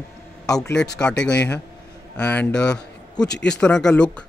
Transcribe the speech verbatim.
outlets काटे गए हैं एंड uh, कुछ इस तरह का लुक